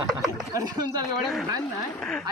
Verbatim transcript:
अरे तुमचा एवढ्या घाण ना